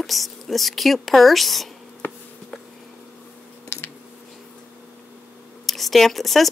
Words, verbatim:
this cute purse. Stamp that says